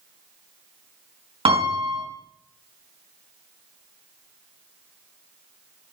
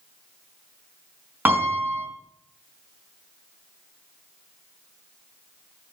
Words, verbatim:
(no speech)